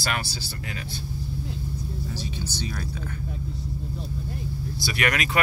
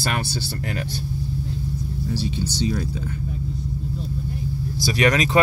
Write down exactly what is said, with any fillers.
sound system in it, as you can see right there. So if you have any questions,